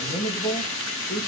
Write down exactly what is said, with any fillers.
Lembra de bola?